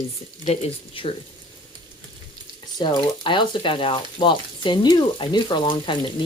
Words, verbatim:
is, that is the truth. So I also found out, well, see, I knew, I knew for a long time that me